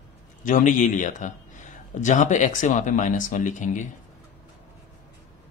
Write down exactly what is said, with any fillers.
जो हमने ये लिया था, जहां पे x है वहां पे माइनस वन लिखेंगे,